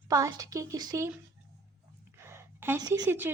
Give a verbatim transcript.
past की किसी ऐसी सिचुएशन